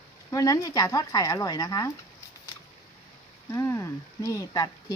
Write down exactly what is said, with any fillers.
วันนั้นยายจ๋าทอดไข่อร่อยนะคะอืมนี่ตัด